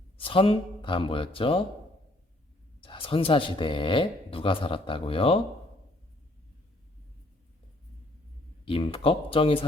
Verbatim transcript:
선, 다음 뭐였죠? 자, 선사시대에 누가 살았다고요? 임꺽정이